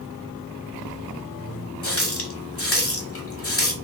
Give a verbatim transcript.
(no speech)